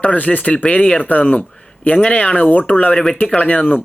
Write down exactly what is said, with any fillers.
voters ലിസ്റ്റിൽ പേര് ചേർത്തതെന്നും എങ്ങനെയാണ് വോട്ടുള്ളവരെ വെട്ടിക്കളഞ്ഞതെന്നും